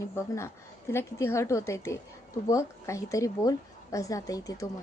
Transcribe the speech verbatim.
बघ ना तिला किती हर्ट होतंय ते, तू बघ काहीतरी बोल. असं आता इथे तो